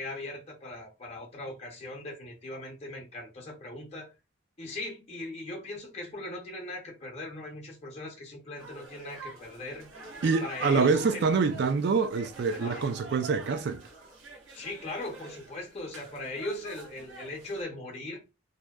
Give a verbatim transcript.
abierta para, para otra ocasión. Definitivamente me encantó esa pregunta. Y sí, y, y yo pienso que es porque no tienen nada que perder, ¿no? Hay muchas personas que simplemente no tienen nada que perder. Y a la vez están evitando este, la consecuencia de cárcel. Sí, claro, por supuesto. O sea, para ellos el, el, el hecho de morir